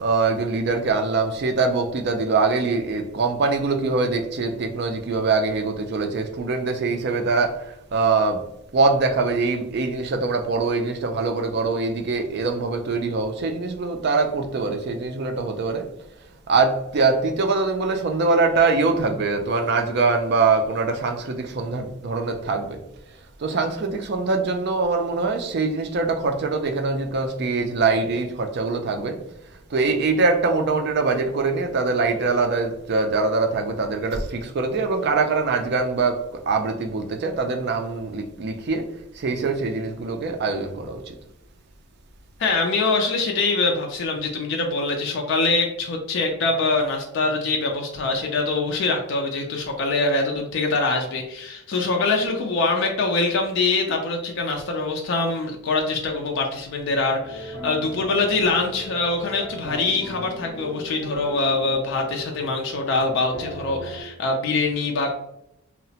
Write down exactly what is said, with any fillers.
একজন লিডারকে আনলাম, সে তার বক্তৃতা দিল আগে কোম্পানিগুলো কিভাবে দেখছে, টেকনোলজি কিভাবে আগে এগোতে চলেছে, স্টুডেন্টদের সেই হিসাবে তারা পথ দেখাবে যে এই এই জিনিসটা তোমরা পড়ো, এই জিনিসটা ভালো করে করো, এইদিকে এরকমভাবে তৈরি হও, সেই জিনিসগুলো তারা করতে পারে, সেই জিনিসগুলো একটা হতে পারে। আর তৃতীয় কথা তুমি বলে সন্ধ্যেবেলাটা ইয়েও থাকবে, তোমার নাচ গান বা কোনো একটা সাংস্কৃতিক সন্ধ্যার ধরনের থাকবে। তো সাংস্কৃতিক সন্ধ্যার জন্য আমার মনে হয় সেই জিনিসটা একটা খরচাটাও দেখে নেওয়া উচিত, কারণ স্টেজ লাইট এই খরচাগুলো থাকবে। তো এই এইটা একটা মোটামুটি একটা বাজেট করে নিয়ে তাদের লাইটের আলাদা যারা যারা থাকবে তাদেরকে একটা ফিক্স করে দিয়ে, এবং কারা কারা নাচ গান বা আবৃত্তি বলতে চায় তাদের নাম লিখিয়ে সেই হিসাবে সেই জিনিসগুলোকে আয়োজন করা উচিত। হ্যাঁ, আমিও আসলে সেটাই ভাবছিলাম যে তুমি যেটা বললে যে সকালে হচ্ছে একটা নাস্তার যে ব্যবস্থা সেটা তো অবশ্যই রাখতে হবে, যেহেতু সকালে আর এত দূর থেকে তারা আসবে। তো সকালে আসলে খুব ওয়ার্ম একটা ওয়েলকাম দিয়ে তারপরে হচ্ছে একটা নাস্তার ব্যবস্থা করার চেষ্টা করবো পার্টিসিপেন্টদের। আর দুপুরবেলা যে লাঞ্চ, ওখানে হচ্ছে ভারী খাবার থাকবে অবশ্যই, ধরো ভাতের সাথে মাংস ডাল বা হচ্ছে ধরো বিরিয়ানি বা